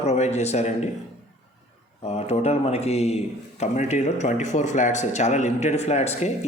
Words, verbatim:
Provide చేశారండి. Total మనకి కమ్యూనిటీలో ట్వంటీ ఫోర్ ఫ్లాట్స్, చాలా లిమిటెడ్ ఫ్లాట్స్కే